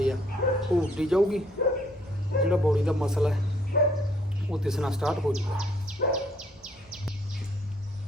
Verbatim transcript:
ਉਹ ਉੱਡੀ ਜਾਊਗੀ, ਜਿਹੜਾ ਬੋਡੀ ਦਾ ਮਸਲਾ ਹੈ ਉਹ ਦਿਸਣਾ ਸਟਾਰਟ ਹੋ ਜਾਊਗਾ।